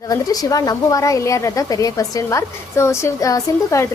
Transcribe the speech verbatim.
அதை வந்துட்டு சிவா நம்புவாரா இல்லையான்றத பெரிய கொஸ்டின் மார்க். ஸோ சிவ் சிந்து கழுத்துல